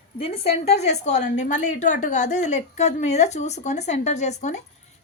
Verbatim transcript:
దీన్ని సెంటర్ చేసుకోవాలండి, మళ్ళీ ఇటు అటు కాదు, ఇది లెక్క మీద చూసుకొని సెంటర్ చేసుకొని